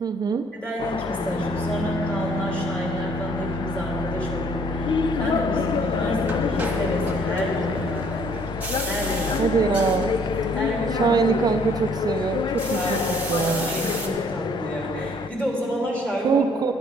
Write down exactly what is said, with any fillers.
Hı hı. Neden yani ki mesela şimdi sonra Kaanlar, Şahinler falan hepimiz arkadaş olduk. Kanka bizim üniversitede istemesi her gün beraber. Her gün Hadi beraber. ya. Her gün Şahin'i kanka çok seviyorum. Çok iyi çocuk ya. Şahin çok tatlı ya. Bir de o zamanlar Şahin Çok